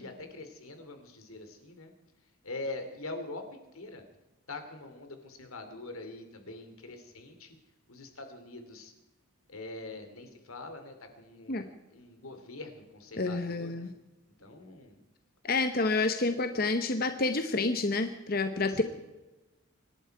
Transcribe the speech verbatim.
e até crescendo, vamos dizer assim, né? É, e a Europa inteira está com uma onda conservadora aí também crescente. Os Estados Unidos é, nem se fala, né? Está com um, um governo conservador. Uhum. Então... É, então eu acho que é importante bater de frente, né? Para ter